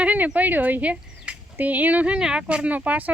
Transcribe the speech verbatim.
હે ને પડ્યો હોય છે તે એનો છે ને આકોરનો પાછળ